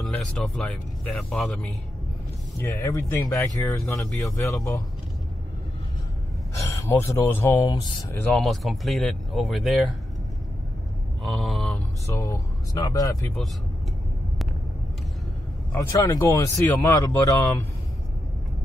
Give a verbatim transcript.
and that stuff like that bother me. Yeah, everything back here is gonna be available. Most of those homes is almost completed over there. Um, so it's not bad, peoples. I'm trying to go and see a model, but um,